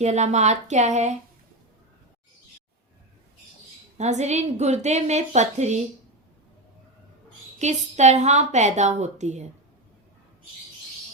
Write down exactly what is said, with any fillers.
की अलामात क्या है? नाज़रीन, गुर्दे में पथरी किस तरह पैदा होती है?